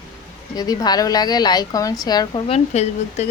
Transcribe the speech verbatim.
যদি ভালো লাগে লাইক কমেন্ট শেয়ার করবেন। ফেসবুক থেকে